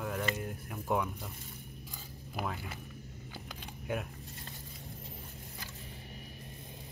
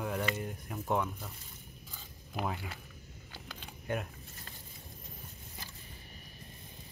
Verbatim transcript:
ở đây xem còn không, ngoài này hết rồi.